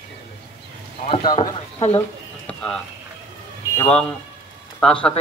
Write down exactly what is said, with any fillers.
hello এবং তার সাথে